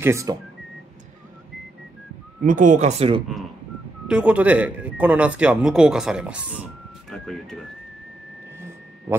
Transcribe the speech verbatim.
消すと。無効化する。うん、ということで、この名付けは無効化されます。うん、はい、これ言ってください。